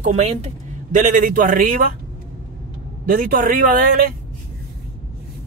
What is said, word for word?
comente, dele dedito arriba, dedito arriba, dele.